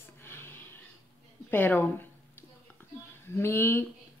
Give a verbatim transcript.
Pero mi